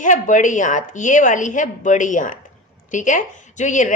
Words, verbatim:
है बड़ी आंत, ये वाली है बड़ी आंत, ठीक है। जो ये